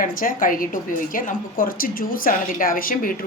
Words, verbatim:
അടിച്ച് കഴുകിയിട്ട് ഉപയോഗിക്കുക. നമുക്ക് കുറച്ച് ജ്യൂസാണ് ഇതിൻ്റെ ആവശ്യം. ബീട്രൂട്ട്